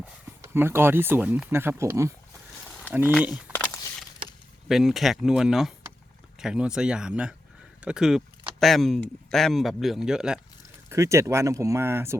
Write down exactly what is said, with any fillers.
มะละกอที่สวนนะครับผมอันนี้เป็นแขกนวลเนาะแขกนวลสยามนะก็คือแต้มแต้มแบบเหลืองเยอะแล้วคือเจ็ดวันผมมาสวน